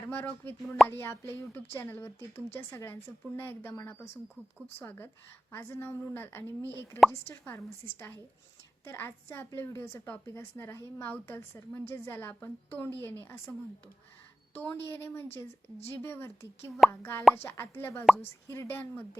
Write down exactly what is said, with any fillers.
Pharma rock with Mrunali या आपल्या YouTube चॅनलवरती तुमच्या सगळ्यांचं पुन्हा एकदा मनापासून खूप खूप स्वागत। माझं नाव मृणाल आणि मी एक रजिस्टर्ड फार्मासिस्ट आहे। तर आजचा आपल्या व्हिडिओचा टॉपिक असणार आहे माउथ अल्सर, म्हणजे ज्याला आपण तोंड येणे असं म्हणतो। तोंड येणे म्हणजे जिभेवरती किंवा गालाच्या आतल्या बाजूस हिरड्यांमध्ये